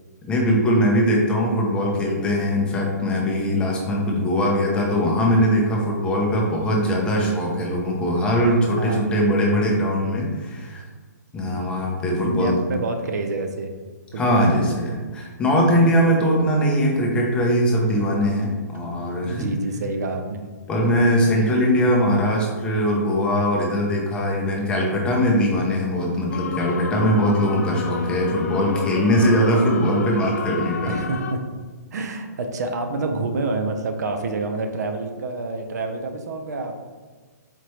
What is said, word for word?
नहीं बिल्कुल, मैं भी देखता हूँ फुटबॉल खेलते हैं। इनफैक्ट मैं भी लास्ट मंथ कुछ गोवा गया था, तो वहाँ मैंने देखा फुटबॉल का बहुत ज़्यादा शौक है लोगों को, हर छोटे हाँ, छोटे बड़े बड़े ग्राउंड में हाँ, वहाँ पे इंडिया फुटबॉल। में बहुत क्रेज है वैसे फुटबॉल हाँ, का। जैसे नॉर्थ इंडिया में तो उतना नहीं है, क्रिकेट का ही सब दीवाने हैं। और जी जी, सही कहा आपने। पर मैं सेंट्रल इंडिया, महाराष्ट्र और गोवा और इधर देखा, इवन कैलकाटा में दीवाने हैं बहुत, मतलब कैलकाटा में बहुत लोगों का शौक है फुटबॉल खेलने से ज़्यादा फुटबॉल पे बात करने का। अच्छा, आप मतलब घूमे हुए हैं मतलब काफ़ी जगह, मतलब ट्रैवल का ट्रैवल का भी शौक है आप?